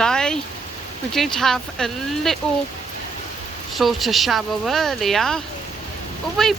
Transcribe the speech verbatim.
Today we did have a little sort of shower earlier, but we